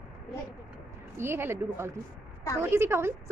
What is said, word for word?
ये है लड्डू गोपाल की छोटी सी टॉवल।